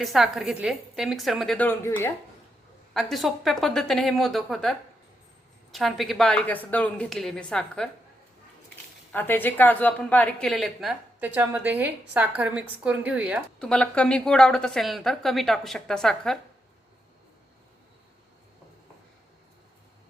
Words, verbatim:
साखर घेतली ते मिक्सरमध्ये दळून घेऊया. अगदी सोप्या पद्धतीने हे मोदक होतात. छानपैकी बारीक असं दळून घेतलेली मी साखर. आता जे काजू आपण बारीक केलेले आहेत ना त्याच्यामध्ये हे साखर मिक्स करून घेऊया. तुम्हाला कमी गोड आवडत असेल तर कमी टाकू शकता साखर.